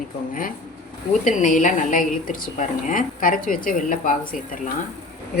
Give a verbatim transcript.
ஊற்றின நெய்யெலாம் நல்லா இழுத்துருச்சு பாருங்கள். கரைச்சி வச்ச வெள்ளை பாகு சேர்த்துடலாம்.